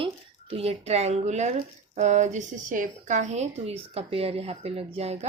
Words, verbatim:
तो ये ट्रायंगुलर जैसे शेप का है, तो इसका पेयर यहाँ पे लग जाएगा।